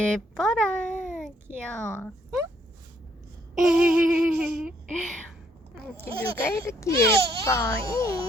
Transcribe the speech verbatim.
예뻐라. 귀여워. 응? 이렇게 누가 이렇게 예뻐?